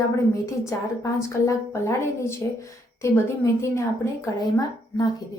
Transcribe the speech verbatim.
આપણે મેથી ચાર પાંચ કલાક પલાળેલી છે તે બધી મેથીને આપણે કઢાઈમાં નાખી દઈશું।